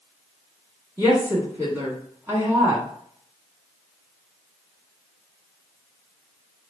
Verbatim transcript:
Yes, said the fiddler, I have.